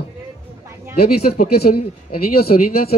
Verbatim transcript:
¿Ya viste por qué el niño se orina?